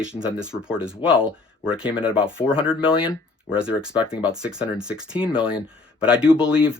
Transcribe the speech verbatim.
on this report as well, where it came in at about four hundred million, whereas they're expecting about six hundred sixteen million. But I do believe